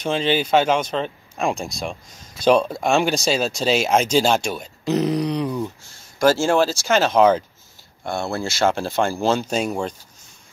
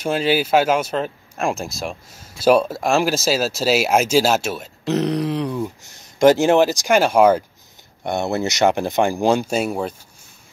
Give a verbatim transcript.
two hundred eighty-five dollars for it? I don't think so. So I'm going to say that today I did not do it. Boo! But you know what? It's kind of hard uh, when you're shopping to find one thing worth